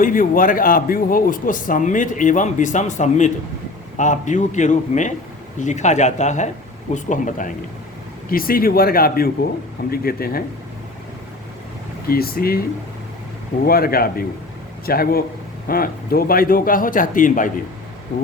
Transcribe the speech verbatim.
कोई भी वर्ग आव्यूह हो उसको सम्मित एवं विषम सम्मित आव्यूह के रूप में लिखा जाता है, उसको हम बताएंगे। किसी भी वर्ग आव्यूह को हम लिख देते हैं किसी वर्ग आव्यूह, चाहे वो हाँ दो बाई दो का हो चाहे तीन बाई दो,